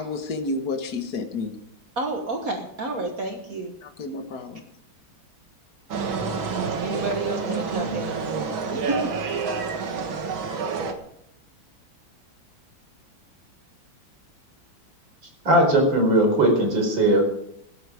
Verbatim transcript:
I will send you what she sent me. Oh, okay. All right. Thank you. Okay, no problem. Anybody else want to jump in? Yeah, yeah. I'll jump in real quick and just say